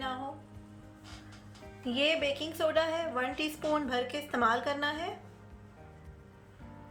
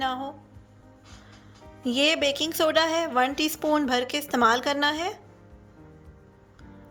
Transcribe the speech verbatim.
ना हो। ये बेकिंग सोडा है, वन टीस्पून भर के इस्तेमाल करना है।